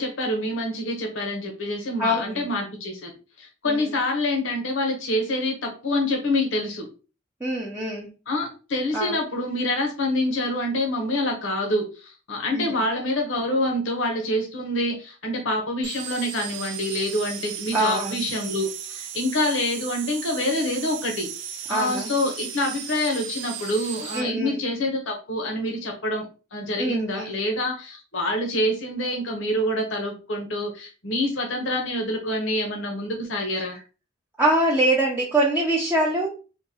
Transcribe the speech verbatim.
చెప్పారు. మీ మంచికే చెప్పారని చెప్పేసేసి మా అంటే అవును. మార్పిచ్చేసారు. కొన్ని హ్మ్. సార్లేంటంటే వాళ్ళు చేసేది తప్పు అని చెప్పి మీకు తెలుసు. హ్మ్. హ్మ్. ఆ! అవును. తెలిసినప్పుడు మీరెలా స్పందించారు? అంటే మమ్మీ అలా కాదు. ఆహ్, అంటే హ్మ్. వాళ్ళ మీద గౌరవంతో వాళ్ళు చేస్తుంది అంటే పాప విషయంలోనే కానివ్వండి, లేదు అంటే మీ ఆ! జాబ్ విషయంలో, ఇంకా లేదు అంటే ఇంకా వేరేదేదో ఒకటి. ఆహ్, అవును. సో, ఇట్లా అభిప్రాయాలొచ్చినప్పుడు ఆహ్, హ్మ్. ఇది హ్మ్. మీరు చేసేది తప్పు అని మీరు చెప్పడం ఆహ్, హ్మ్. జరిగిందా? హ్మ్. లేదా వాళ్ళు చేసిందే ఇంక మీరు గూడా తలొప్పుకుంటూ మీ స్వతంత్రాన్ని వదులుకొని ఏమన్నా ముందుకు సాగారా? ఆ! లేదండి. కొన్ని విషయాలు